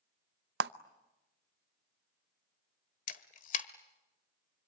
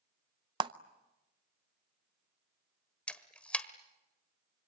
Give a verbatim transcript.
(no speech)